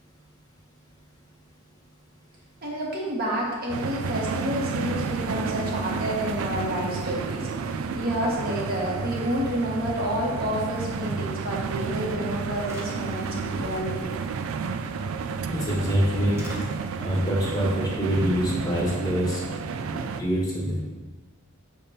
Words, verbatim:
And looking back, every festival seems to become a chapter in our life stories. Years later, we won't remember all of his paintings, but we will remember his moments clearly. It's exactly uh, that's what festival is priceless creates